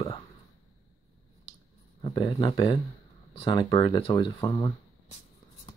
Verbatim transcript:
uh, not bad, not bad. Sonic Bird, that's always a fun one.